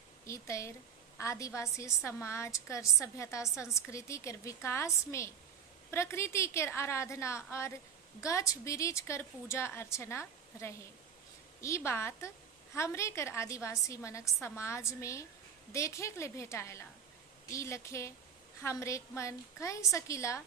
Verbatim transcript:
ई तैर आदिवासी समाज कर सभ्यता संस्कृति के विकास में प्रकृति के आराधना और गछ बिरिछ कर पूजा अर्चना रहे। ई बात हमरे कर आदिवासी मनक समाज में देखे के लिए भेटाएला। ई लखे हमरे मन कह सकीला